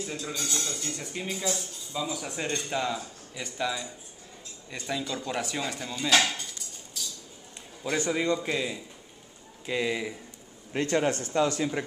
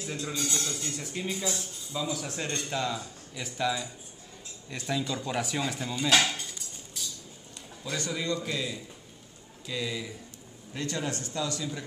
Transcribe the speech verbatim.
Dentro del Instituto de Ciencias Químicas vamos a hacer esta, esta, esta incorporación en este momento. Por eso digo que, que Richard has estado siempre